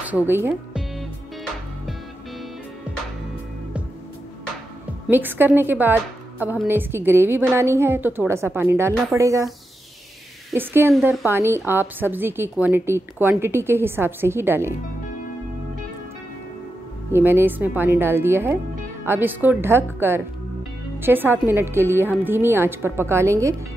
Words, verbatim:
हो गई है। मिक्स करने के बाद अब हमने इसकी ग्रेवी बनानी है तो थोड़ा सा पानी डालना पड़ेगा। इसके अंदर पानी आप सब्ज़ी की क्वांटिटी क्वांटिटी के हिसाब से ही डालें। ये मैंने इसमें पानी डाल दिया है। अब इसको ढक कर छः सात मिनट के लिए हम धीमी आंच पर पका लेंगे